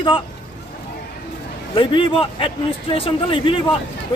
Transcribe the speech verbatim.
ꯗ ꯂꯩꯕꯤꯔꯤꯕ ꯑꯦꯗꯃꯤꯅꯤꯁꯇ꯭ꯔꯦꯁꯟꯗ ꯂꯩꯕꯤꯔꯤꯕ